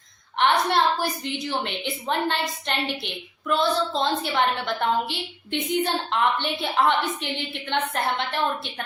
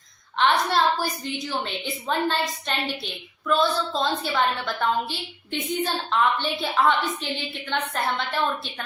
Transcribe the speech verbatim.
आज मैं आपको इस वीडियो में इस वन नाइट स्टैंड के प्रोज और कॉन्स के बारे में बताऊंगी। डिसीजन आप ले कि आप इसके लिए कितना सहमत है और कितना